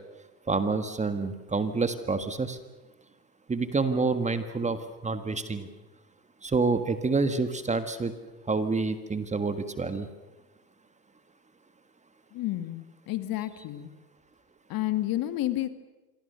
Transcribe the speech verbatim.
farmers and countless processes, we become more mindful of not wasting. So ethical shift starts with how we think about its value. Hmm, exactly. And you know, maybe